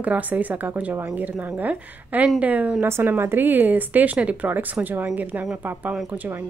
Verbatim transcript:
Groceries அக்கா கொஞ்சம் வாங்கியிருந்தாங்க. And நான் சொன்ன மாதிரி ஸ்டேஷ்னரி ப்ராடக்ட்ஸ் கொஞ்சம் வாங்கியிருந்தாங்க. பாப்பா கொஞ்சம் வாங்கி